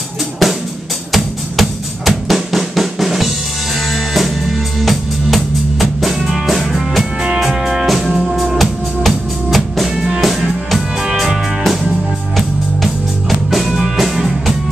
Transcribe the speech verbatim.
(no speech)